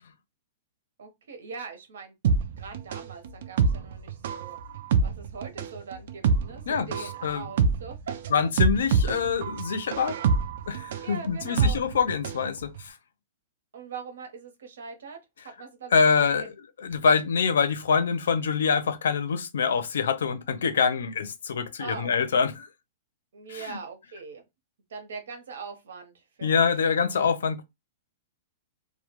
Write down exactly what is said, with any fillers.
Okay, ja, ich meine, grad damals, da gab's ja noch nicht so, was es heute so dann gibt, ne, so Ja, das, äh, DNA und so. war 'n ziemlich, äh, sicherer Ja, 'ne ziemlich genau. sichere Vorgehensweise. Und warum ha ist es gescheitert? Hat man sie dann Äh, übersehen? d weil ne, weil die Freundin von Jolie einfach keine Lust mehr auf sie hatte und dann gegangen ist, zurück zu Ah, ihren okay. Eltern. Ja, okay. Dann der ganze Aufwand für Ja, nix. der ganze Aufwand